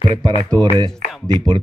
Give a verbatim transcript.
preparatore dei portieri.